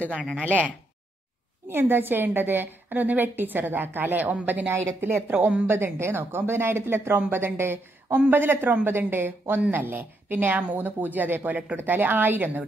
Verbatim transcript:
പത്ത് കാണണം അല്ലേ. ഇനി എന്താ ചെയ്യേണ്ടത്? അതൊന്ന് വെട്ടി ചെറുതാക്കാം അല്ലെ. ഒമ്പതിനായിരത്തിൽ എത്ര ഒമ്പത് ഉണ്ട് നോക്കുക. ഒമ്പതിനായിരത്തിൽ എത്ര ഒമ്പത് ഉണ്ട്? ഒമ്പതിൽ എത്ര ഒമ്പത് ഉണ്ട്? ഒന്നല്ലേ. പിന്നെ ആ മൂന്ന് പൂജ്യം അതേപോലെ ഇട്ട് കൊടുത്താൽ ആയിരം എന്ന്